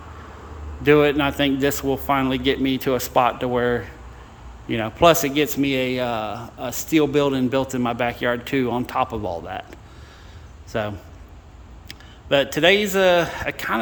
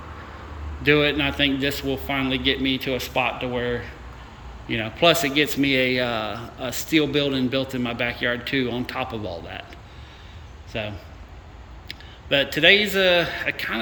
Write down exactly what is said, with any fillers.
do it, and I think this will finally get me to a spot to where, you know, plus it gets me a, uh, a steel building built in my backyard too on top of all that. So, but today's a, a kind of